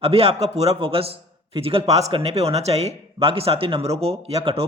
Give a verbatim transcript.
अभी आपका पूरा फोकस फिजिकल पास करने पे होना चाहिए, बाकी सातों नंबरों को या कट ऑफ